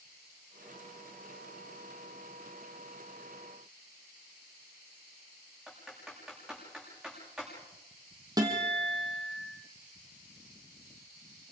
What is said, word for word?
(no speech)